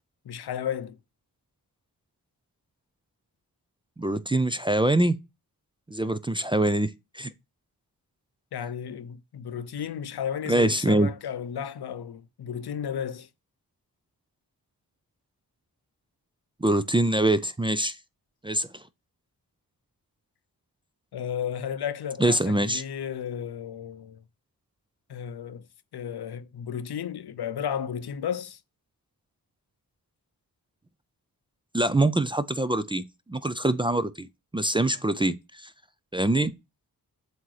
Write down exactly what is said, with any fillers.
مش حيواني. بروتين مش حيواني؟ ازاي بروتين مش حيواني دي؟ يعني بروتين مش حيواني زي ماشي ماشي. السمك او اللحمة او بروتين نباتي. بروتين نباتي ماشي. اسأل. آه، هل الأكلة اسأل بتاعتك ماشي. دي آه، آه، آه، بروتين يبقى عبارة عن بروتين بس؟ لا، ممكن تتحط فيها بروتين، ممكن تتخلط بيها بروتين، بس هي مش بروتين. فاهمني؟